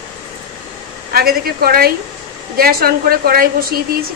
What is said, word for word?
আগে থেকে কড়াই গ্যাস অন করে কড়াই বসিয়ে দিয়েছি,